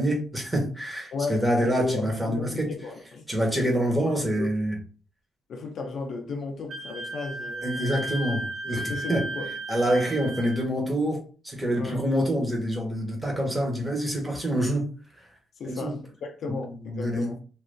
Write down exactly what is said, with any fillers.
Parce que t'as, t'es là, tu vas faire du basket, tu vas tirer dans le vent, c'est... Le foot, t'as besoin de deux manteaux pour faire les phases. Exactement. Et c'est bon, quoi. À la récré, on prenait deux manteaux. Ceux qui avaient le plus gros manteau, on faisait des genres de, de tas comme ça. On dit, vas-y, c'est parti, on joue. C'est ça, exactement. exactement.